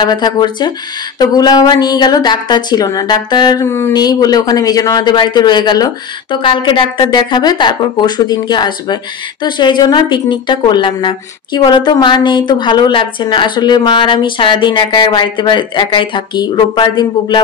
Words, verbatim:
ব্যথা করছে। তো বুলা বাবা নিয়ে গেল, ডাক্তার ছিল না, ডাক্তার নেই বলে ওখানে মেজো ননদের বাড়িতে রয়ে গেল। তো কালকে ডাক্তার দেখাবে, তারপর পরশু দিনকে আসবে। তো সেই জন্য পিকনিকটা করলাম না। কি বলতো, মা নেই তো ভালো লাগছে না। আসলে মা আর আমি সারাদিন একা বাড়িতে একাই থাকি। রোববার দিন বুবলা